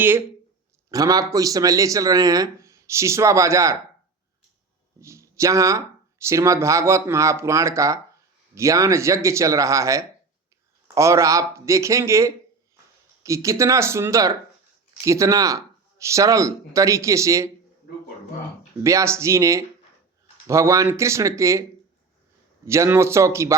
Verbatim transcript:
ये हम आपको इस समय ले चल रहे हैं सिसवा बाजार, जहाँ श्रीमद् भागवत महापुराण का ज्ञान यज्ञ चल रहा है। और आप देखेंगे कि कितना सुंदर, कितना सरल तरीके से व्यास जी ने भगवान कृष्ण के जन्मोत्सव की बात